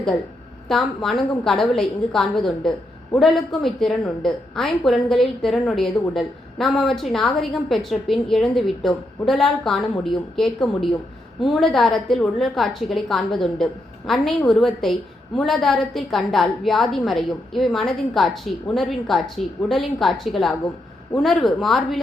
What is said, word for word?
தாம் வணங்கும் கடவுளை இங்கு காண்பதுண்டு. உடலுக்கும் இத்திறன் உண்டு. ஐம்புலன்களில் திறனுடையது உடல். நாம் அவற்றை நாகரிகம் பெற்ற பின் இழந்து விட்டோம். உடலால் காண முடியும், கேட்க முடியும். மூலதாரத்தில் உடல் காட்சிகளை காண்பதுண்டு. அன்னையின் உருவத்தை மூலாதாரத்தில் கண்டால் வியாதி மறையும். இவை மனதின் காட்சி, உணர்வின் காட்சி, உடலின் காட்சிகளாகும். உணர்வு மார்பிலும்